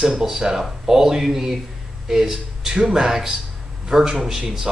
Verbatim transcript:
simple setup. All you need is two Macs, virtual machine software.